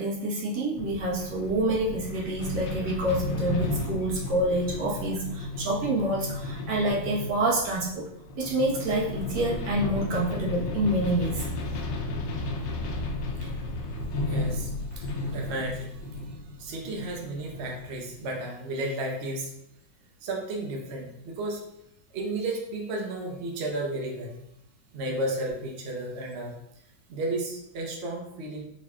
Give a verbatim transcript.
In the city, we have so many facilities like a big hospital with schools, college, office, shopping malls, and like a fast transport, which makes life easier and more comfortable in many ways. Yes, definitely. City has many factories, but uh, village life gives something different because in village people know each other very well. Neighbors help each other, and uh, there is a strong feeling